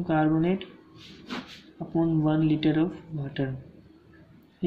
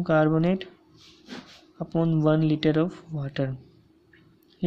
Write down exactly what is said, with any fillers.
carbonate upon one liter of water.